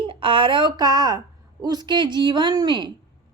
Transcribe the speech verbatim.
आरव का उसके जीवन में